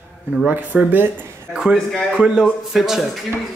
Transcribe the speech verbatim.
I'm gonna rock it for a bit. Quick, quick little fit check.